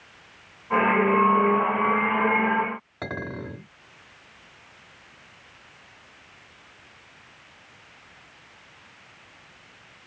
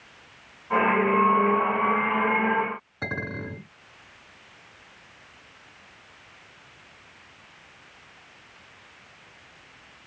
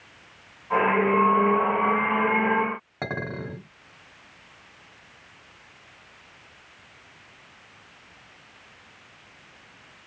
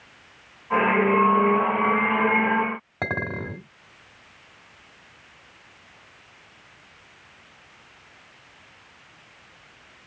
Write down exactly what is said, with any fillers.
(no speech)